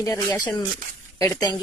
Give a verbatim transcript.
ഇതിന്റെ റിയാക്ഷൻ എടുത്തെങ്കിൽ